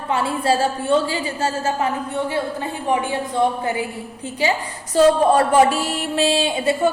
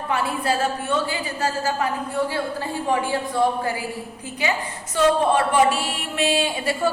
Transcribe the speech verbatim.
पानी ज़्यादा पियोगे, जितना ज़्यादा पानी पियोगे उतना ही बॉडी एब्जॉर्ब करेगी, ठीक है। सो और बॉडी में देखो